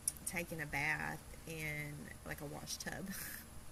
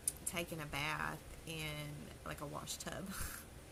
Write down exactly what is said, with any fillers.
taking a bath in like a wash tub.